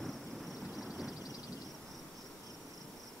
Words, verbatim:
(no speech)